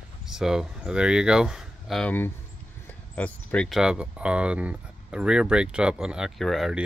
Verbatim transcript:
So there you go. Um, that's the brake job on a rear brake job on Acura R D